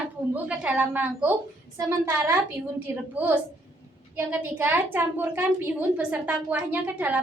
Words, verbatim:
bumbu ke dalam mangkuk sementara bihun direbus. Yang ketiga, campurkan bihun beserta kuahnya ke dalam